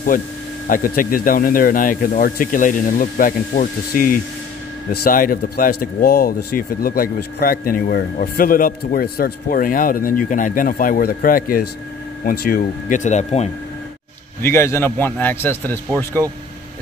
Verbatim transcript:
foot, I could take this down in there and I could articulate it and look back and forth to see the side of the plastic wall to see if it looked like it was cracked anywhere, or fill it up to where it starts pouring out, and then you can identify where the crack is once you get to that point. If you guys end up wanting access to this borescope,